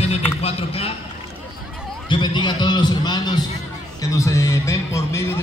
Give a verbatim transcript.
de cuatro K. Dios bendiga a todos los hermanos que nos eh, ven por medio de